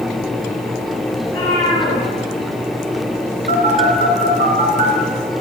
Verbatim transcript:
(no speech)